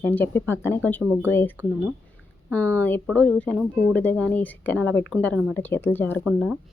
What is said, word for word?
అని చెప్పి పక్కనే కొంచెం ముగ్గు వేసుకున్నాను. ఎప్పుడో చూశాను బూడిద కానీ ఇసుక కానీ అలా పెట్టుకుంటారనమాట చేతులు జారకుండా.